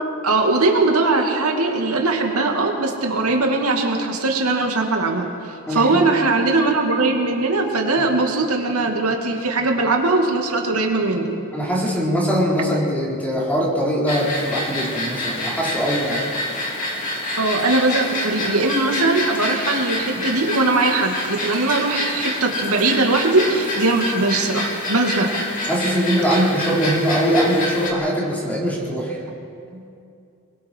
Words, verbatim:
اه ودايما بدور على الحاجه اللي انا احبها، اه بس تبقى قريبه مني عشان ما تحصلش ان انا مش عارفه العبها. انا فهو انا احنا عندنا ملعب قريب مننا، فده مبسوطه ان انا دلوقتي في حاجه بلعبها وفي نفس الوقت قريبه مني. انا حاسس ان مثلا مثلا انت انت حوار الطريق ده بتبقى جدا مثلا، أنا حاسه قوي يعني. اه انا بزهق في الطريق، يا اما مثلا ابقى رايحه الحته دي وانا معايا حد، لكن انا اروح حته بعيده لوحدي دي أنا ما بحبهاش الصراحه، بزهق. حاسس ان انت عندك مشوار مهم قوي، اهم مشوار في حياتك، بس بعيد مش هتروحي.